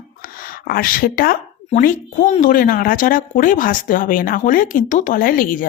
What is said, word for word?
আর সেটা অনেকক্ষণ ধরে নাড়াচাড়া করে ভাজতে হবে, না হলে কিন্তু তলায় লেগে যাবে।